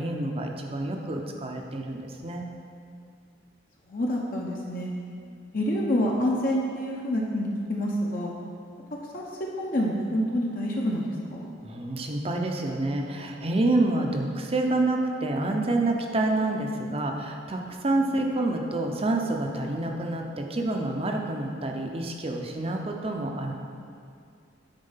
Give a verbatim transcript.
いうのが一番よく使われているんですね。そうだったんですね。ヘリウムは安全っていう風な風に聞きますが、たくさん吸い込んでも本当に大丈夫なんですか？うん、心配ですよね。ヘリウムは毒性がなくて安全な気体なんですが、たくさん吸い込むと酸素が足りなくなって気分が悪くなったり意識を失うこともある。